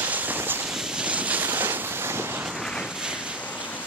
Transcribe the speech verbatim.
(no speech)